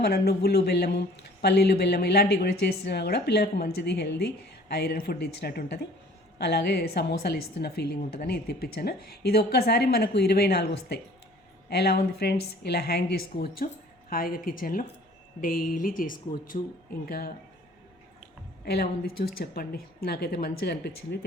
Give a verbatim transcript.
మనం నువ్వులు బెల్లము పల్లీలు బెల్లము ఇలాంటివి కూడా చేసినా కూడా పిల్లలకు మంచిది, హెల్దీ ఐరన్ ఫుడ్ ఇచ్చినట్టు ఉంటుంది. అలాగే సమోసాలు ఇస్తున్న ఫీలింగ్ ఉంటుందని ఇది తెప్పించాను. ఇది ఒక్కసారి మనకు ఇరవై నాలుగు వస్తాయి. ఎలా ఉంది ఫ్రెండ్స్? ఇలా హ్యాంగ్ చేసుకోవచ్చు హాయిగా, కిచెన్లో డైలీ చేసుకోవచ్చు. ఇంకా ఎలా ఉంది చూసి చెప్పండి. నాకైతే మంచిగా అనిపించింది.